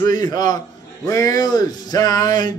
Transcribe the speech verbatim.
Sweetheart, well, it's time